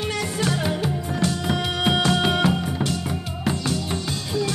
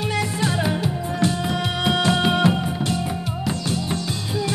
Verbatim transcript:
(no speech)